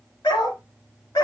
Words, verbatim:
(no speech)